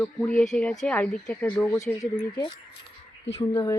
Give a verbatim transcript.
কুঁড়ি এসে গেছে আর দিকটা একটা ডোগও ছেড়েছে দুদিকে, কি সুন্দর হয়ে